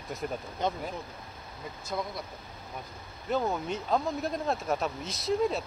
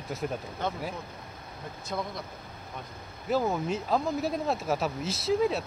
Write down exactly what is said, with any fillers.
としてたってことですね。多分そうだ。めっちゃ若かった。マジで。でもみあんま見かけなかったから多分いち周目でやっ